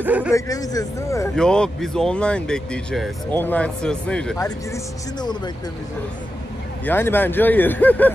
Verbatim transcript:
Bunu beklemeyeceğiz değil mi? Yok, biz online bekleyeceğiz. Online tamam. Sırasına gireceğiz. Hani giriş için de bunu beklemeyeceğiz. Yani bence hayır.